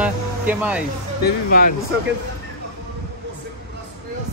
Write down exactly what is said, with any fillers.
O que mais? Teve vários.